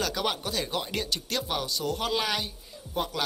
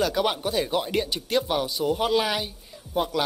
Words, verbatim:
là các bạn có thể gọi điện trực tiếp vào số hotline hoặc là